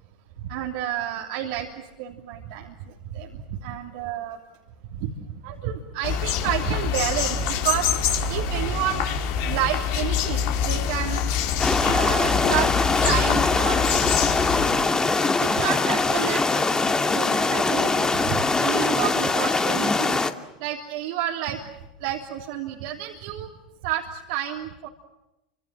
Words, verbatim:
and uh, I like to spend my times with them. And uh, and uh, I think I can balance, because if anyone likes anything, they can have time. Like uh, you are like like social media, then you search time for